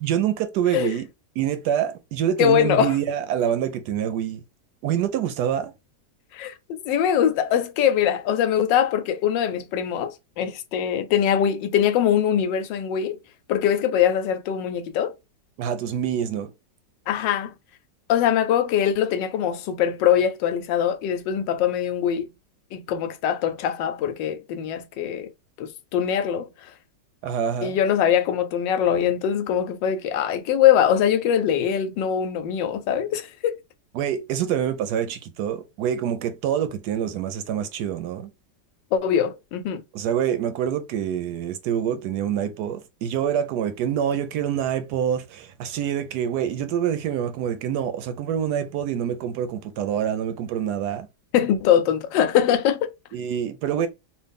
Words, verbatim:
Yo nunca tuve Wii y neta, yo le Qué tenía una bueno. envidia a la banda que tenía Wii. Wii, ¿no te gustaba? Sí me gusta, es que mira, o sea, me gustaba porque uno de mis primos, este, tenía Wii y tenía como un universo en Wii, porque ves que podías hacer tu muñequito. Ajá, tus Mis, ¿no? Ajá. O sea, me acuerdo que él lo tenía como súper pro y actualizado y después mi papá me dio un Wii y como que estaba todo chafa porque tenías que, pues, tunearlo Ajá, y ajá. yo no sabía cómo tunearlo y entonces como que fue de que, ay, qué hueva, o sea, yo quiero el de él, no uno mío, ¿sabes? Güey, eso también me pasaba de chiquito. Güey, como que todo lo que tienen los demás está más chido, ¿no? Obvio. Ujú. O sea, güey, me acuerdo que este Hugo tenía un iPod y yo era como de que no, yo quiero un iPod. Así de que, güey, y yo todavía dije a mi mamá como de que no, o sea, cómprame un iPod y no me compro computadora, no me compro nada. Todo tonto. Y, pero, güey.